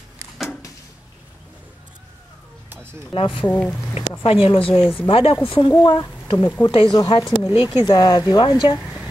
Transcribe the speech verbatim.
Alafu tukafanya hilo zoezi. Baada ya kufungua tumekuta hizo hati miliki za viwanja